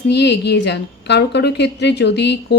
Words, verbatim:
নিয়ে এগিয়ে যান। কারো কারো ক্ষেত্রে যদি